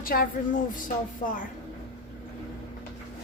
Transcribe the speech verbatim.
which I've removed so far.